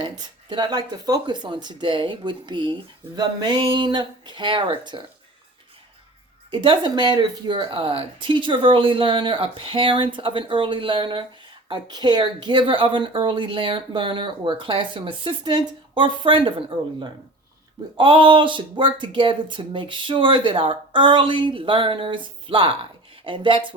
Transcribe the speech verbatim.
that I'd like to focus on today would be the main character. It doesn't matter if you're a teacher of early learner, a parent of an early learner, a caregiver of an early learner, or a classroom assistant, or a friend of an early learner. We all should work together to make sure that our early learners fly. And that's